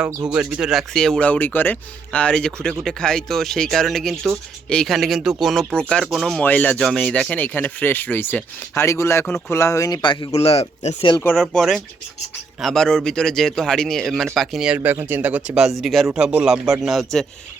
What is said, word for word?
ঘুঘুয়ের ভিতরে রাখছি, উড়াউড়ি করে আর এই যে খুঁটে খুঁটে খাই, তো সেই কারণে কিন্তু এইখানে কিন্তু কোনো প্রকার কোনো ময়লা জমেনি। দেখেন এখানে ফ্রেশ রয়েছে। হাঁড়িগুলো এখনও খোলা হয়নি, পাখিগুলা সেল করার পরে আবার ওর ভিতরে যেহেতু হাঁড়ি নিয়ে মানে পাখি নিয়ে আসবে, এখন চিন্তা করছি বাজরিগার উঠাবো, লাভবার্ড না হচ্ছে